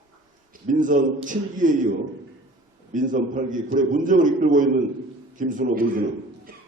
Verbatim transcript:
민선 칠 기에 이어 민선 팔 기 굴의 군정을 이끌고 있는 김순호 군수는